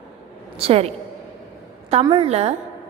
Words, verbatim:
சரி, தமிழில்